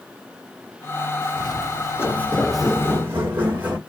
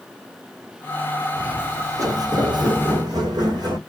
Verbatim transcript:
(no speech)